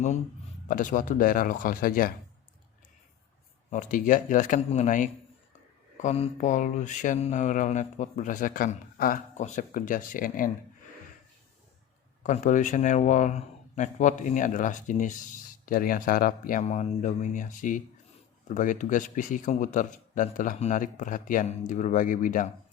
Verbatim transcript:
umum pada suatu daerah lokal saja. Nomor tiga, jelaskan mengenai convolution neural network berdasarkan A. Konsep kerja C N N. Convolution neural network ini adalah jenis jaringan saraf yang mendominasi berbagai tugas fisik komputer dan telah menarik perhatian di berbagai bidang.